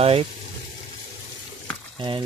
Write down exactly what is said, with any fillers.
right and